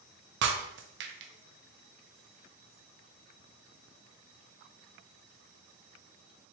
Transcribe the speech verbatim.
(no speech)